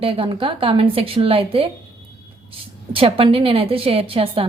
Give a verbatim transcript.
అంటే కనుక కామెంట్ సెక్షన్లో అయితే చెప్పండి, నేనైతే షేర్ చేస్తాను.